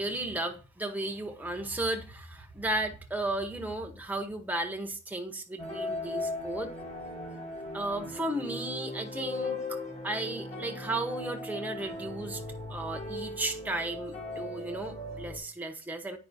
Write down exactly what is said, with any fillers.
Really loved the way you answered that, uh, you know, how you balance things between these both. Uh, for me, I think I like how your trainer reduced uh, each time to, you know, less, less, less. I